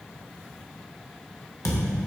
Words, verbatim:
(no speech)